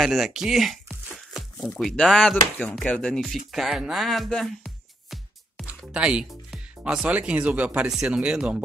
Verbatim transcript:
Ele daqui com cuidado, porque eu não quero danificar nada. Tá aí. Nossa, olha quem resolveu aparecer no meio do